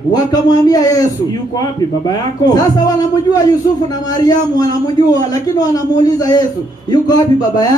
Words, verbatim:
Wakamwambia Yesu, yuko wapi baba yako? Sasa wanamjua Yusufu na Mariamu wanamjua, lakini wanamuuliza Yesu, yuko wapi baba yako?